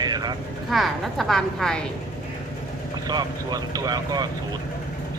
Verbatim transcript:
ครับค่ะรัฐบาลไทยชอบส่วนตัวก็ศูนย์